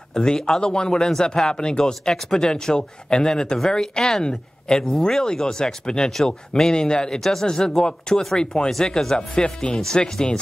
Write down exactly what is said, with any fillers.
The other one, what ends up happening, goes exponential, and then at the very end, it really goes exponential, meaning that it doesn't go up two or three points, it goes up fifteen, sixteen,